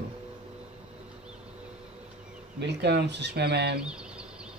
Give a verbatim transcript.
Welcome Sushma ma'am.